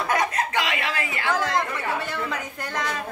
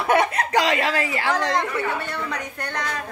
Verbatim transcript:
¿Cómo llama? Hola, pues yo me llamo Marisela.